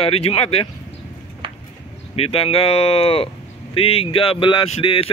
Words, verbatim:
Hari Jumat ya, di tanggal tiga belas Desember